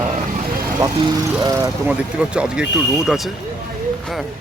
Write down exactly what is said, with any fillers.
বাকি তোমরা দেখতে পাচ্ছ আজকে একটু রোদ আছে, হ্যাঁ